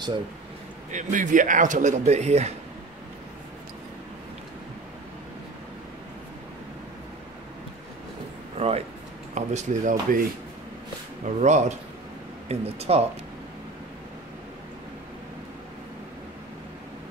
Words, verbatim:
So move you out a little bit here. Right, obviously there'll be a rod in the top.